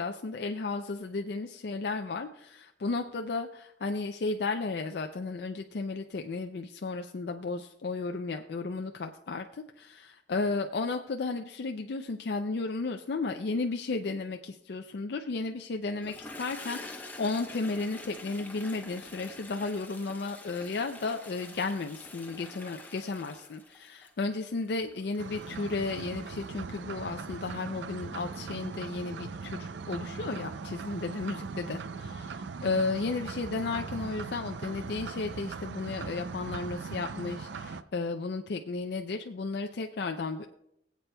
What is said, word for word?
aslında el hafızası dediğimiz şeyler var. Bu noktada hani şey derler ya zaten hani önce temeli tekniği bil sonrasında boz o yorum yap yorumunu kat artık. Ee, o noktada hani bir süre gidiyorsun kendini yorumluyorsun ama yeni bir şey denemek istiyorsundur. Yeni bir şey denemek isterken onun temelini tekniğini bilmediğin süreçte daha yorumlamaya da e, gelmemişsin, geçeme, geçemezsin. Öncesinde yeni bir türe, yeni bir şey çünkü bu aslında her hobinin alt şeyinde yeni bir tür oluşuyor ya çizimde de müzikte de. Ee, yeni bir şey denerken o yüzden o denediğin şeyde işte bunu yapanlar nasıl yapmış, e, bunun tekniği nedir bunları tekrardan bir